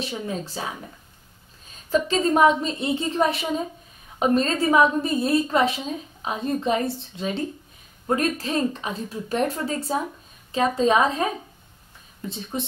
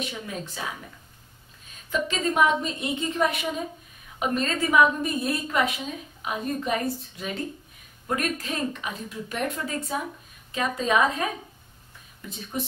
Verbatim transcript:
Question में exam है। सबके दिमाग में एक ही क्वेश्चन है और मेरे दिमाग में भी यही क्वेश्चन है। Are you guys ready? What do you think? Are you prepared for the exam? क्या आप तैयार हैं? मुझे कुछ